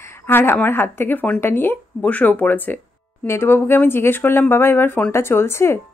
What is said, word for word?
আর আমার হাত থেকে ফোনটা নিয়ে বসেও পড়েছে। নেতুবাবুকে আমি জিজ্ঞেস করলাম, বাবা এবার ফোনটা চলছে?